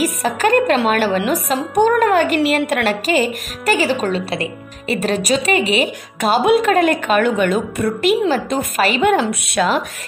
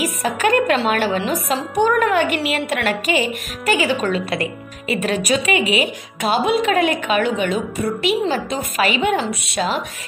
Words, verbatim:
ಈ ಸಕ್ಕರೆ ಪ್ರಮಾಣವನ್ನು ಸಂಪೂರ್ಣವಾಗಿ ನಿಯಂತ್ರಣಕ್ಕೆ ತೆಗೆದುಕೊಳ್ಳುತ್ತದೆ. ಇದರ ಜೊತೆಗೆ ಕಾಬೂಲ್ ಕಡಲೆ ಕಾಳುಗಳು ಪ್ರೋಟೀನ್ ಮತ್ತು ಫೈಬರ್ ಅಂಶ